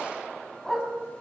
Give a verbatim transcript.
(no speech)